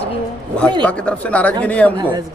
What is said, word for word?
भाजपा की तरफ से नाराजगी नहीं है हमको।